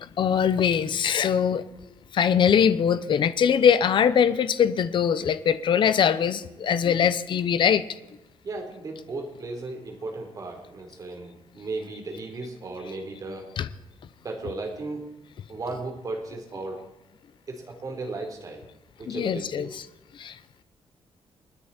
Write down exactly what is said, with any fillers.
Always. So finally, we both win. Actually, there are benefits with the those like petrol as always, as well as E V, right? Yeah, I think they both plays an important part. Means in maybe the E Vs or maybe the petrol. I think one who purchase or it's upon their lifestyle, whichever they Yes, choose. yes.